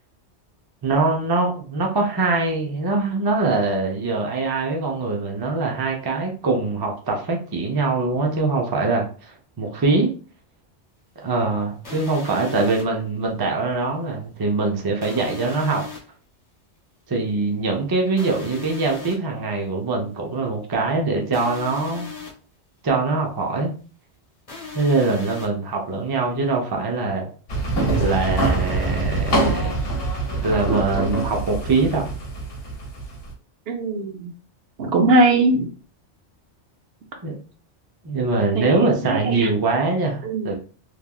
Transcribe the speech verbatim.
nó nó nó có hai, nó nó là giờ a i với con người mình nó là hai cái cùng học tập phát triển nhau luôn á, chứ không phải là một phía. Ờ, chứ không phải tại vì mình mình tạo ra nó nè thì mình sẽ phải dạy cho nó học. Thì những cái ví dụ như cái giao tiếp hàng ngày của mình cũng là một cái để cho nó cho nó học hỏi. Thế nên là là mình học lẫn nhau chứ đâu phải là là là mình học một phía đâu. Ừ, cũng hay. Nhưng mà nếu mà xài nhiều quá nha, Ừ. thì